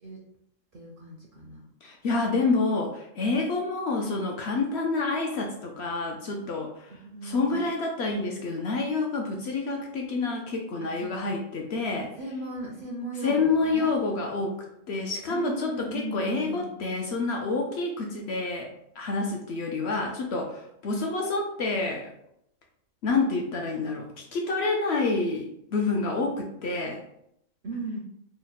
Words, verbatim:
るっていう感じかな。いや、でも、英語もその簡単な挨拶とか、ちょっと、そんぐらいだったらいいんですけど、内容が物理学的な結構内容が入ってて、専門、専門用語専門用語が多くて、しかもちょっと結構英語ってそんな大きい口で話すっていうよりは、ちょっとボソボソって、なんて言ったらいいんだろう。聞き取れない部分が多くって、うん。